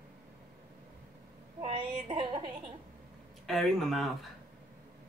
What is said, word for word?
What are you doing? Airing my mouth.